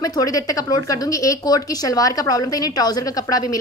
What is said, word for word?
मैं थोड़ी देर तक अपलोड कर दूंगी। एक कोट की शलवार का प्रॉब्लम था, इन्हें ट्राउजर का कपड़ा भी मिला।